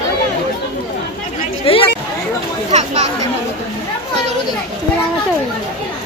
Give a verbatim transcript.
থাক বাদ দে